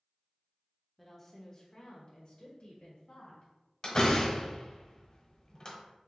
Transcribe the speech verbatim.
But Alcinous frowned and stood deep in thought.